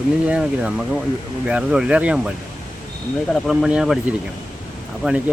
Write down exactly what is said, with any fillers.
ഒന്നും ചെയ്യാൻ നോക്കില്ല. നമുക്ക് വേറെ തൊഴിലറിയാൻ പാടില്ല. നമ്മൾ കടപ്പുറം പണിയാണ് പഠിച്ചിരിക്കണം. ആ പണിക്ക്